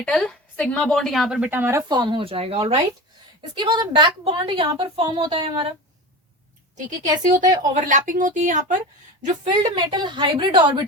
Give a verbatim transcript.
Metal sigma bond यहाँ पर बेटा हमारा फॉर्म हो जाएगा। ऑलराइट, इसके बाद बैक बॉन्ड यहाँ पर फॉर्म होता है हमारा, ठीक है। कैसे होता है, ओवरलैपिंग होती है यहाँ पर। जो फिल्ड मेटल हाइब्रिड ऑर्बिटल